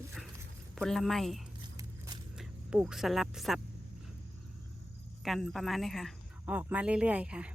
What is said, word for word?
ผลไม้ปลูกสลับซับกันประมาณนี้ค่ะออกมาเรื่อยๆค่ะ